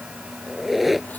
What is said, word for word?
(no speech)